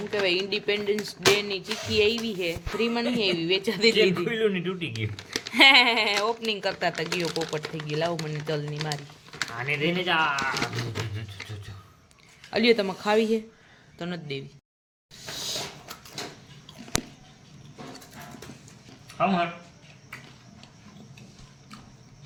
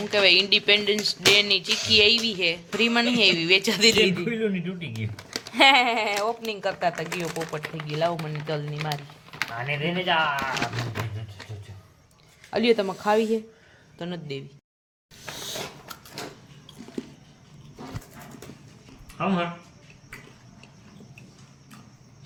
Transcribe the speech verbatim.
હું કહેવાય independence day ની ચીકી આવી છે, ફ્રીમાં નહીં આવી, વેચાતી લીધી. ખુલ્લું ની તૂટી ગઈ. ઓપનિંગ કરતા હતા ગયો પોપટ થઈ ગઈ. લાવ મને તલની મારી આને દેને જા. અલ્યો તમે ખાવી છે તો નથી દેવી. ખાવ હા